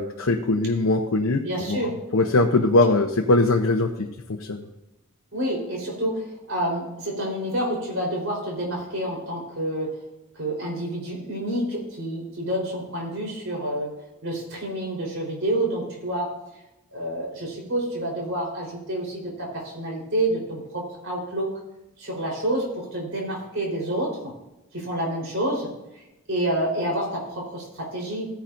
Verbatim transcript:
Très connus, moins connus, Bien pour, sûr. heu, pour essayer un peu de voir, heu, c'est quoi les ingrédients qui qui fonctionnent. Oui et surtout, hem, c'est un univers où tu vas devoir te démarquer en tant que qu'individu unique qui qui donne son point de vue sur, heu, le streaming de jeux vidéo. Donc tu dois, heu, je suppose, tu vas devoir ajouter aussi de ta personnalité, de ton propre outlook sur la chose pour te démarquer des autres qui font la même chose et heu et avoir ta propre stratégie.